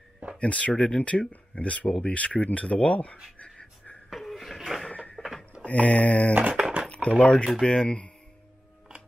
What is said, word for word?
inserted into, and this will be screwed into the wall. And the larger bin